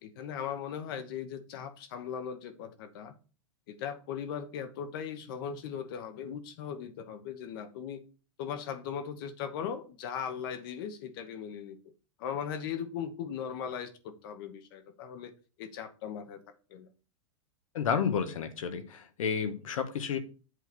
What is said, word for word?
এখানে আমার মনে হয় যে এই যে চাপ সামলানোর যে কথাটা, এটা পরিবারকে এতটাই সহনশীল হতে হবে, উৎসাহ দিতে হবে যে না তুমি তোমার সাধ্যমতো চেষ্টা করো। যা আল্লাহ দিবে সেটাকে মেনে নিতে। আমার মনে হয় যে এরকম খুব নরমালাইজড করতে হবে বিষয়টা। তাহলে এই চাপটা মাথায় থাকবে না। দারুণ বলেছেন অ্যাকচুয়ালি। এই সবকিছু